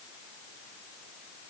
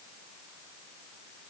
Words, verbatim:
(no speech)